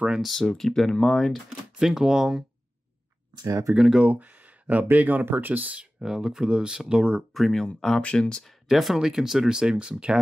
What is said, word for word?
friends, so keep that in mind. Think long. Uh, if you're going to go uh, big on a purchase, uh, look for those lower premium options. Definitely consider saving some cash.